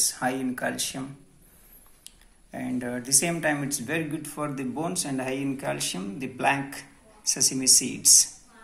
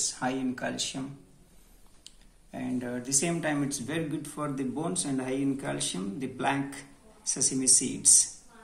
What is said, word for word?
high in calcium, and uh, at the same time it's very good for the bones and high in calcium, the plank sesame seeds.